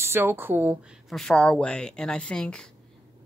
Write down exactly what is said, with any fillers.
so cool from far away. And I think